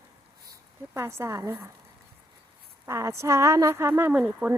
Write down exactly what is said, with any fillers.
คือปลาสาเลยค่ะป่าช้านะคะมาเมื่อนี้ฝน